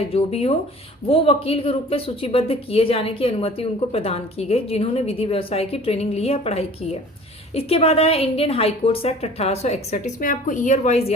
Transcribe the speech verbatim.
जो भी हो वो वकील के रूप में सूचीबद्ध किए जाने की अनुमति उनको प्रदान की गई जिन्होंने विधि व्यवसाय की ट्रेनिंग ली या पढ़ाई की है। इसके बाद आया इंडियन हाई कोर्ट्स एक्ट अठारह सौ इकसठ। इसमें आपको ईयर वाइज